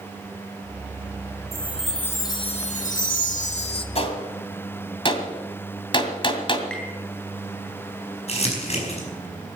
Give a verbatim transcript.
(no speech)